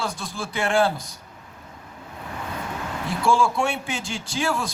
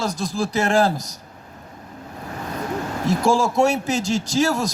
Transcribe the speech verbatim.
dos luteranos e colocou impeditivos